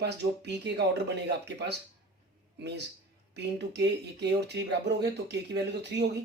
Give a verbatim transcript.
पास जो पी के का ऑर्डर बनेगा आपके पास मीन्स पी इंटू के, ये के और थ्री बराबर हो गए तो के की वैल्यू तो थ्री होगी,